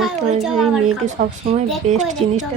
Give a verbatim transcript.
মেয়েটি সবসময় বেস্ট জিনিসটা